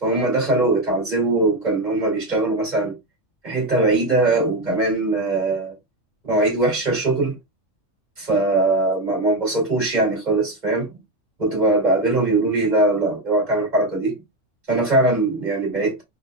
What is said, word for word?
فهم دخلوا اتعذبوا، وكان هم بيشتغلوا مثلا في حتة بعيدة، وكمان آه، مواعيد وحشة شغل. فما ما انبسطوش يعني خالص، فاهم. كنت ب- بقابلهم يقولوا لي لا لا اوعى تعمل الحركة دي. فأنا فعلا يعني بعدت